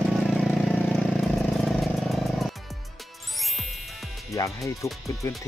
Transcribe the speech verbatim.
อยากให้ทุกเพื่อนๆ